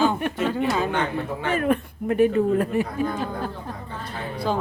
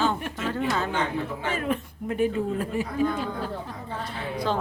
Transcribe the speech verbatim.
เอ้ามาถึงหายหมด ไม่รู้ไม่ได้ดูเลย สอง